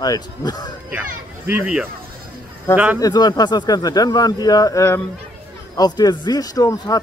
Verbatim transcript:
Alt. Ja, wie wir. Passt, dann, insofern passt das Ganze. Dann waren wir ähm, auf der Seesturmfahrt